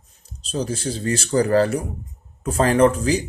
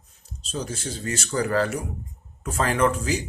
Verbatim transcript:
So this is V square value. To find out V,